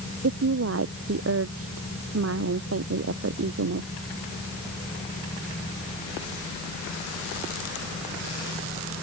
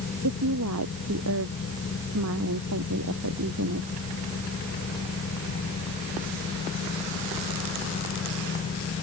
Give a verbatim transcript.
If you like the Urge Smiling Faintly Effort Eugenics,